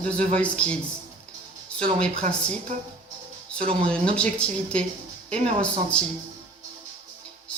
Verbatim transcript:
de The Voice Kids, selon mes principes, selon mon objectivité et mes ressentis,